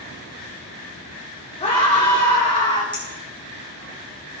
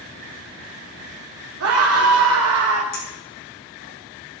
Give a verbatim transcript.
(no speech)